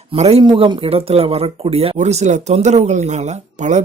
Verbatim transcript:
மறைமுகம் இடத்துல வரக்கூடிய ஒரு சில தொந்தரவுகள்னால பல